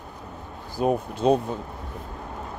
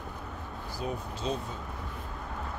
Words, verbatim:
So, so